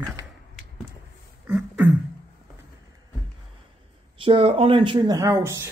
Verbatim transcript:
So on entering the house,